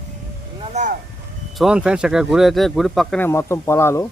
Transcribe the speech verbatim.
చూడండి ఫ్రెండ్స్, ఇక్కడ గుడి అయితే గుడి పక్కనే మొత్తం పొలాలు.